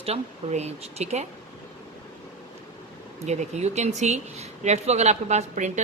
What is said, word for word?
Custom range, ठीक है। ये देखिए, you can see, let's suppose अगर आपके पास प्रिंटर